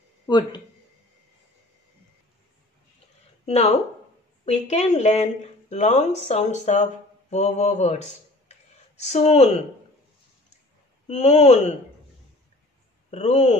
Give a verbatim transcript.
wood. Now we can learn long sounds of vowel words. Soon, moon, room.